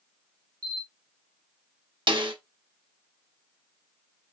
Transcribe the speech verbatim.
(no speech)